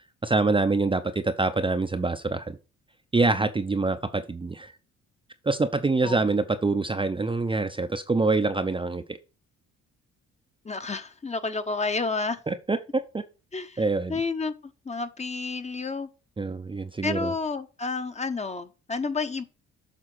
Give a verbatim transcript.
Kasama namin yung dapat itatapon namin sa basurahan. Ihahatid yung mga kapatid niya. Ta's napatingin siya Oh. sa'min, napaturo sa'kin, "Anong nangyari sa'yo?" Ta's kumaway lang kami, nakangiti. Naka loko-loko kayo, ah. Ayun. Ay naku, mga pilyo. Oo, yun Pero siguro. ang ano, ano ba im